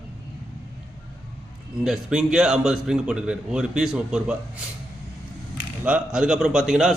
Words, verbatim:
இந்த ஸ்ப்ரிங்கு ஐம்பது ஸ்ப்ரிங்கு போட்டுக்கிறாரு, ஒரு பீஸ் முப்பது ரூபா. அதுக்கப்புறம் பார்த்தீங்கன்னா